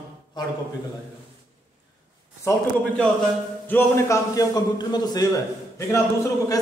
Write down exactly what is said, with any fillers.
Hard copy कहलाएगा। Soft copy क्या होता है, जो आपने काम किया वो कंप्यूटर में तो सेव है, लेकिन आप दूसरों को कैसे